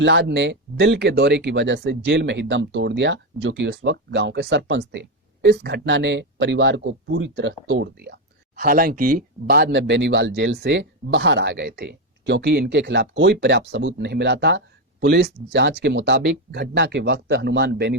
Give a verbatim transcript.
लाद ने दिल के दौरे की वजह से जेल में ही दम तोड़ दिया, जो कि उस वक्त गांव के सरपंच थे। इस घटना ने परिवार को पूरी तरह तोड़ दिया। हालांकि बाद में बेनीवाल जेल से बाहर आ गए थे, क्योंकि इनके खिलाफ कोई पर्याप्त सबूत नहीं मिला था। पुलिस जांच के मुताबिक घटना के वक्त हनुमान बेनी